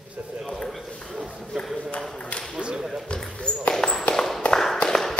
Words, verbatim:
Ça fait...